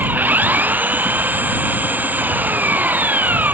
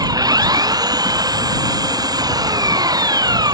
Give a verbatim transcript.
(no speech)